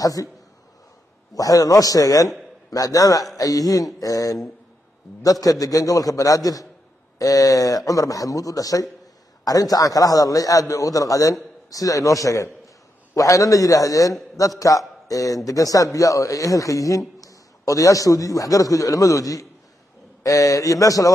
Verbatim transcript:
حفي وحين نور شيئا maadaama ay yihiin dadka degan gobolka Banaadir ee Umar Maxamuud u dhashay arinta aan kala hadalnay aad bay ugu danqadeen sida ay noo sheegeen waxayna yiraahdeen dadka degan Sambia oo ay ehelka yihiin odayaashoodii wax garadkoodii culimadoodii ee iyo meesha